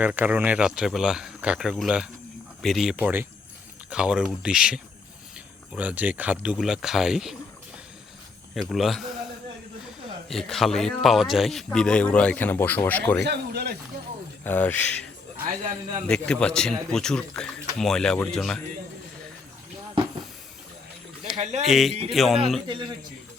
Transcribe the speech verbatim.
এর কারণে রাত্রেবেলা কাঁকড়াগুলা বেরিয়ে পড়ে খাওয়ার উদ্দেশ্যে। ওরা যে খাদ্যগুলা খায় এগুলা এই খালে পাওয়া যায়, বিদায় ওরা এখানে বসবাস করে। আর দেখতে পাচ্ছেন প্রচুর ময়লা আবর্জনা। এই